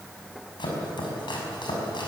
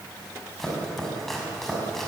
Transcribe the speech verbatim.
(no speech)